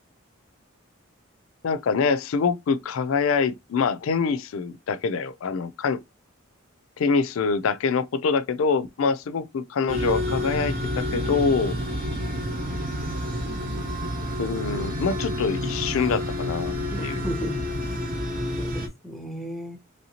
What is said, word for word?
なんかね、すごく輝いまあ、テニスだけだよ。あの、かんテニスだけのことだけど、まあ、すごく彼女は輝いてたけど、うーん、ま、ちょっと一瞬だったかなっていう。そうですね。